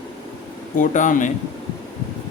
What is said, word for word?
कोटा में